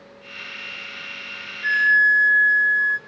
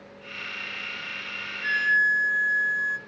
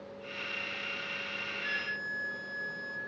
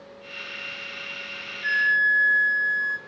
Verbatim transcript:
(no speech)